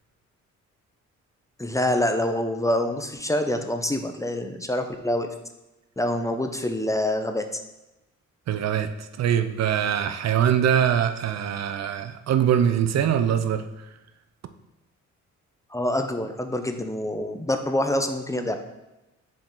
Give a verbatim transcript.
لا لا، لو موجود في الشارع دي هتبقى مصيبة، تلاقي الشوارع كلها وقفت. لا، هو موجود في الغابات. في الغابات. طيب آه، حيوان ده آه، أكبر من الإنسان ولا أصغر؟ هو أكبر أكبر جدا، وضربة واحدة أصلا ممكن يقضي عليه.